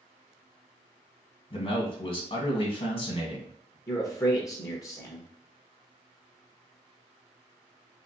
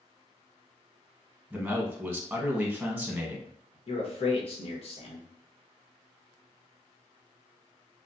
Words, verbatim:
The mouth was utterly fascinating. "You're afraid," sneered Sam.